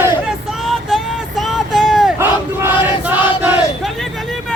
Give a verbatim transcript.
साथ है, साथ है, हम तुम्हारे साथ हैं। गली गली में